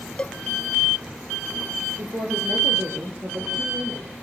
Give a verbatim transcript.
Before his mental vision was a